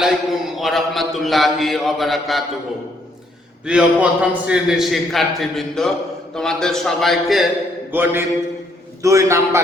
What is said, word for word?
আলাইকুম ওয়া রাহমাতুল্লাহি ওয়া বারাকাতুহু। প্রিয় প্রথম শ্রেণীর শিক্ষার্থীবৃন্দ, তোমাদের সবাইকে গণিত দুই নাম্বার